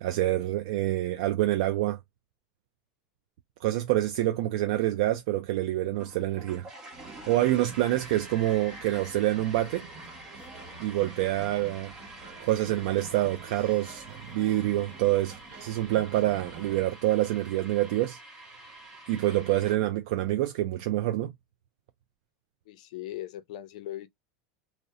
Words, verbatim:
hacer eh, algo en el agua, cosas por ese estilo como que sean arriesgadas, pero que le liberen a usted la energía. O hay unos planes que es como que a usted le dan un bate y golpea cosas en mal estado, carros, vidrio, todo eso. Ese es un plan para liberar todas las energías negativas y pues lo puede hacer en ami- con amigos, que mucho mejor, ¿no? Uy, sí, ese plan sí lo vi.